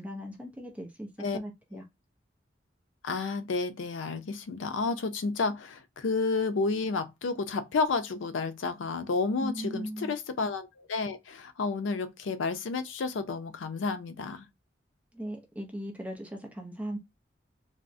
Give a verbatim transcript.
건강한 선택이 될 수 있을 것 네. 같아요. 아 네네. 알겠습니다. 아 저 진짜 그 모임 앞두고 잡혀 가지고 날짜가 너무 지금 음. 스트레스 받았는데 아 오늘 이렇게 말씀해 주셔서 너무 감사합니다. 네. 얘기 들어 주셔서 감사합